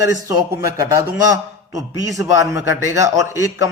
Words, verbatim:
इस सौ को मैं कटा दूंगा तो बीस बार में कटेगा और एक का